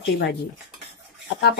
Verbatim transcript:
ती भाजी. आता